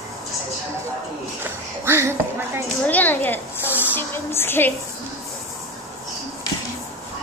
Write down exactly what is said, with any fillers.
My God, we're gonna get so stupid and scary.